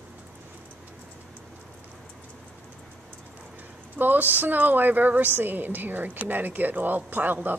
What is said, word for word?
Most snow I've ever seen here in Connecticut, all piled up